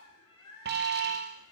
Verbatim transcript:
(no speech)